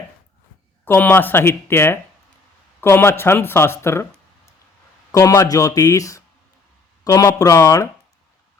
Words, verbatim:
comma साहित्य, comma छंद शास्त्र, कौमा ज्योतिष, कौमा पुराण,